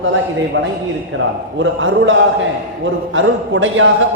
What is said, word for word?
இதை வழங்கி இருக்கிறான். ஒரு அருளாக, ஒரு அருள் கொடையாக